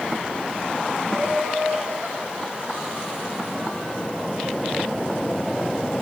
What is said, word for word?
(no speech)